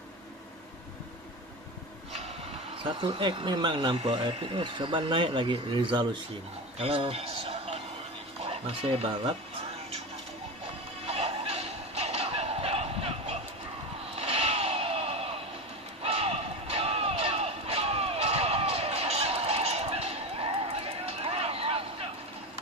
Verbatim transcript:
Satu X memang nampol epic. Oh, coba naik lagi resolusi. Kalau masih barat,